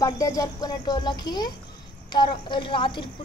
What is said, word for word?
birthday జరుపుకునేటోళ్ళకి రాత్రి